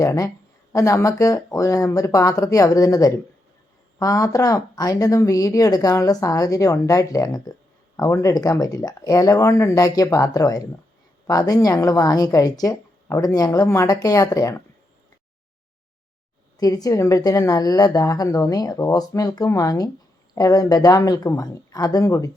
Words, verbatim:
ആണ്. അത് നമുക്ക് ഒരു പാത്രത്തിൽ അവർ തന്നെ തരും. പാത്രം അതിൻ്റെ ഒന്നും വീഡിയോ എടുക്കാനുള്ള സാഹചര്യം ഉണ്ടായിട്ടില്ല ഞങ്ങൾക്ക്, അതുകൊണ്ട് എടുക്കാൻ പറ്റില്ല. ഇല കൊണ്ടുണ്ടാക്കിയ പാത്രമായിരുന്നു. അപ്പം അതും ഞങ്ങൾ വാങ്ങിക്കഴിച്ച് അവിടുന്ന് ഞങ്ങൾ മടക്കയാത്രയാണ്. തിരിച്ച് വരുമ്പോഴത്തേനും നല്ല ദാഹം തോന്നി. റോസ് മിൽക്കും വാങ്ങി, ബദാം മിൽക്കും വാങ്ങി, അതും കുടിച്ച്